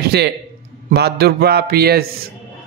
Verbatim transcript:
से भादुरवा P S